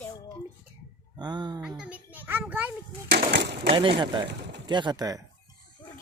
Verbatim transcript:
हाँ गाय नहीं खाता है, क्या खाता है?